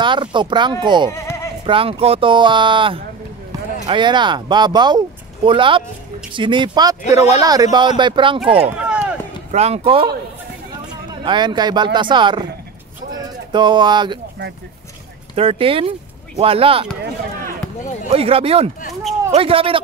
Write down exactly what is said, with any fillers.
Tarto, Franco. Franco to, uh, ayan na, babaw, pull up, sinipat, pero wala, rebound by Franco. Franco, ayan kay Baltasar. To, uh, thirteen, wala. Uy, grabe yun. Uy, grabe na.